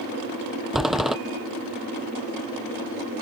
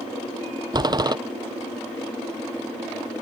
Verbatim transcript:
(no speech)